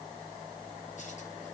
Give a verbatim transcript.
(no speech)